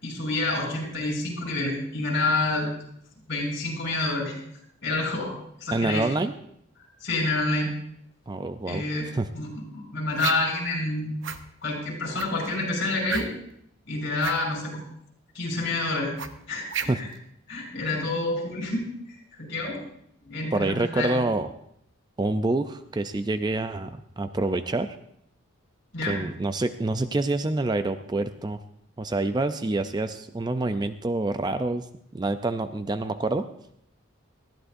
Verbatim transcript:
y subía ochenta y cinco niveles y ganaba veinticinco millones de dólares. Era algo ¿En el online? Sí, en el online. Oh, wow. Eh, me mataba a alguien, en cualquier persona, cualquier N P C en la calle y te daba, no sé, quince millones de dólares. Era todo full hackeado. Por ahí recuerdo un bug que sí llegué a, a aprovechar. Que no sé, no sé qué hacías en el aeropuerto. O sea, ibas y hacías unos movimientos raros. La neta no, ya no me acuerdo.